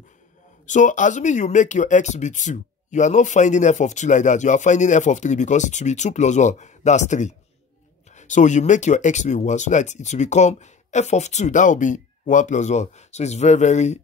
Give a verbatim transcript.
So assuming you make your x to be two, you are not finding f of two like that. You are finding f of three because it will be two plus one. That's three. So you make your x to be one so that it will become f of two. That will be one plus one. So it's very, very